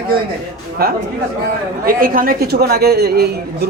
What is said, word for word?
এখানে কিছুক্ষণ আগে এই